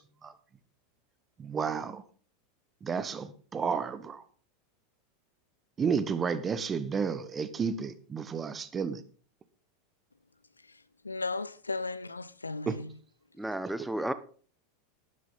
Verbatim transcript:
love you. Wow. That's a bar, bro. You need to write that shit down and keep it before I steal it. No stealing, no stealing. Nah, this what.